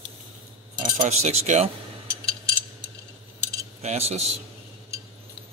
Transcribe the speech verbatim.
five five six go. Passes.